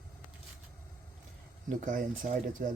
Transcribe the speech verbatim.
Look inside as well.